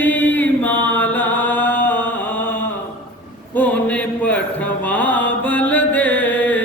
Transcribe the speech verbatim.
माला होने पठवा बल दे